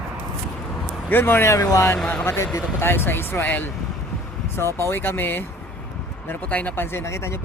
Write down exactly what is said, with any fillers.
Good morning everyone, mga kapatid. Dito po tayo sa Israel. So pauwi kami. Meron po tayo napansin. Nakita nyo